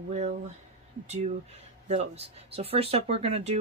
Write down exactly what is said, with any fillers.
we'll do those. So first up, we're going to do